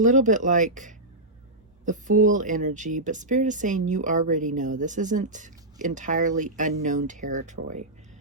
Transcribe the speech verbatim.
a little bit like the Fool energy, but Spirit is saying you already know. This isn't entirely unknown territory.